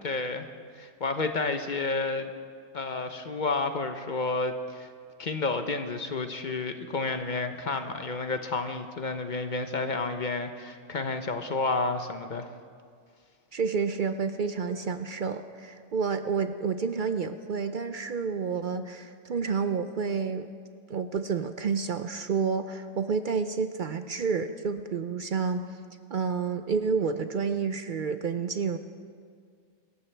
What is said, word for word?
对，我还会带一些呃书啊，或者说 Kindle 电子书去公园里面看嘛，有那个长椅，就在那边一边晒太阳一边看看小说啊什么的。是是是，会非常享受。我我我经常也会，但是我通常我会我不怎么看小说，我会带一些杂志，就比如像，嗯，因为我的专业是跟金融。